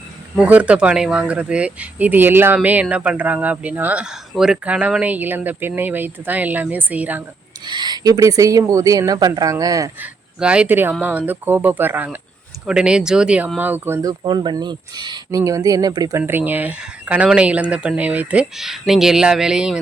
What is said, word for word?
முகூர்த்த பானை வாங்குறது, இது எல்லாமே என்ன பண்ணுறாங்க அப்படின்னா ஒரு கணவனை இழந்த பெண்ணை வைத்து தான் எல்லாமே செய்கிறாங்க. இப்படி செய்யும்போது என்ன பண்ணுறாங்க, காயத்ரி அம்மா வந்து கோபப்படுறாங்க. உடனே ஜோதி அம்மாவுக்கு வந்து ஃபோன் பண்ணி, நீங்கள் வந்து என்ன இப்படி பண்ணுறீங்க, கணவனை இழந்த பெண்ணை வைத்து நீங்கள் எல்லா வேலையும்